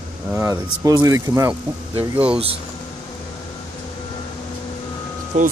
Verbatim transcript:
Uh, supposedly they come out. Oop, there he goes.